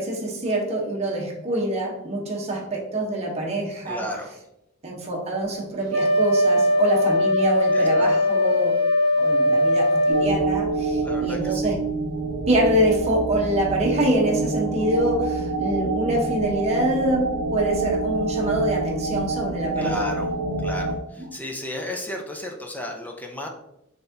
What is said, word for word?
A veces es cierto, uno descuida muchos aspectos de la pareja, Claro, enfocado en sus propias cosas, o la familia, o el trabajo, o la vida cotidiana, la y verdad que sí. entonces pierde de foco la pareja y en ese sentido eh, una infidelidad puede ser como un llamado de atención sobre la pareja. Claro, claro. Sí, sí, es es cierto, es cierto. O sea, lo que más